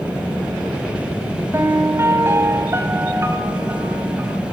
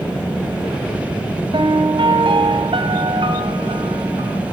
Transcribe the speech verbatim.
(no speech)